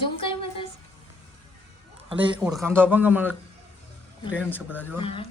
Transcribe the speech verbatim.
Zoom કઈ બતાવશે? અલે ઓળખાણ તો આપણ અમારા ફ્રેન્ડ છે બધા જો